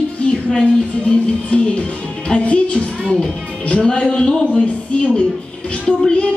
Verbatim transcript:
хранители детей. Отечеству желаю новой силы, чтоб лет